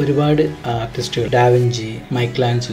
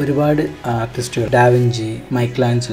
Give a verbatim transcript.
ഒരുപാട് ആർട്ടിസ്റ്റുകൾ, da Vinci, Michelangelo,